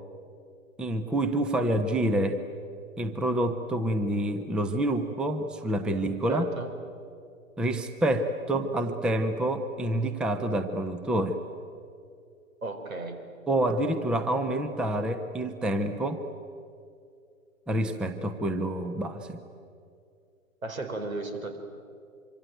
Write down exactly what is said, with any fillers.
in cui tu fai agire il prodotto, quindi lo sviluppo sulla pellicola, rispetto al tempo indicato dal produttore. Ok. O addirittura aumentare il tempo rispetto a quello base. A seconda del risultato.